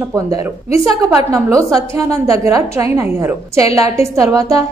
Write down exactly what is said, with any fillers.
పొందారు. విశాఖపట్నంలో సత్యానంద్ దగ్గర ట్రైన్ అయ్యారు. చైల్డ్ ఆర్టిస్ట్ తర్వాత